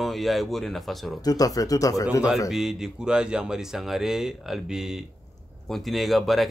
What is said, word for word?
il y a eu une façon. Tout à fait, tout à fait, tout à fait. Albi, du courage à Marie Sangaré, Albi, continuer à barrer.